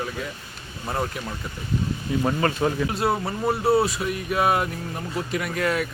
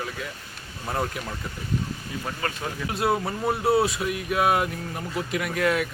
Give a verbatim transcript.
ಮನವರಿಕೆ ಮಾಡ್ಕೊತಾ ಇದ್ದೀವಿ. ಈ ಮನ್ಮೂಲ್ ಮನ್ಮೂಲ್ದು ಈಗ ನಿಮ್ಗೆ ನಮ್ಗೆ ಗೊತ್ತಿರಂಗೆ